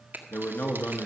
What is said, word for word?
There were no running